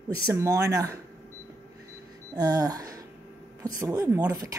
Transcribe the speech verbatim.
with some minor, uh, what's the word, modification.